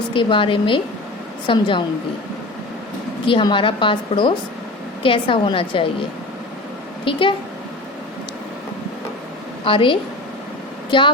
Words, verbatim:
उसके बारे में समझाऊंगी कि हमारा पास पड़ोस कैसा होना चाहिए। ठीक है। अरे क्या